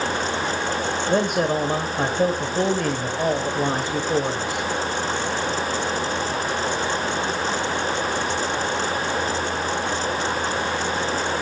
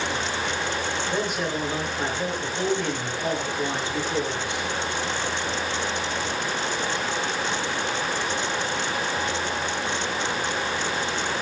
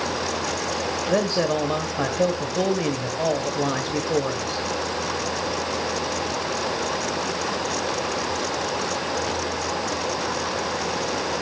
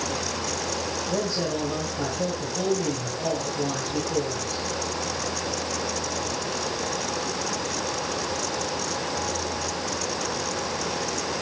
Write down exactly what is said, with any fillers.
Then said Alma, I felt the full meaning of all that lies before us.